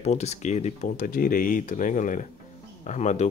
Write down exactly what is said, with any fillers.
Ponta esquerda e ponta direita, né, galera? Armador